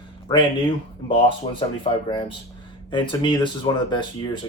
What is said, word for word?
brand new, embossed, one seventy-five grams. And to me, this is one of the best years